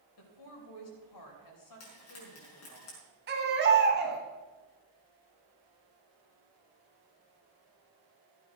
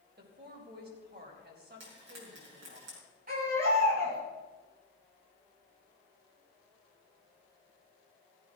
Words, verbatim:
The four-voiced part has such clearness in it.